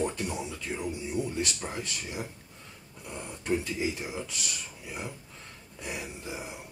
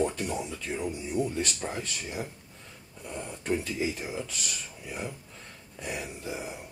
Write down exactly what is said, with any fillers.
fourteen hundred euro new list price, yeah, uh, twenty-eight hertz, yeah, and uh,